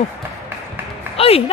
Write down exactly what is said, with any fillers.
Ôi